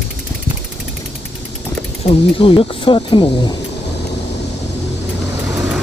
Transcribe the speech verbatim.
성주 역사 테마공원.